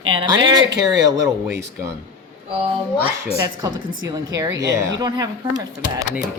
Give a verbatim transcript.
And I'm I very... need to carry a little waste gun. Um, what? That's called a conceal and carry. Yeah. And you don't have a permit for that. I need to